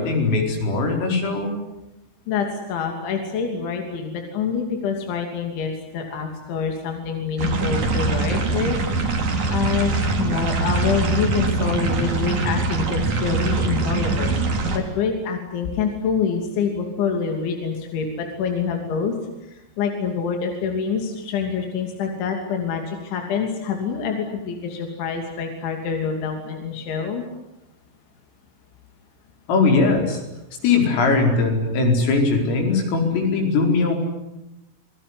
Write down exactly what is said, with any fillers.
think makes more in a show? That's tough. I'd say writing, but only because writing gives the actor something meaningful to work with. As you know, a well-written story with great acting can still be enjoyable. But great acting can't fully save a poorly written script. But when you have both, like The Lord of the Rings, Stranger Things like that, when magic happens, have you ever completely surprised by character development in show? Oh yes, Steve Harrington in Stranger Things completely blew me away.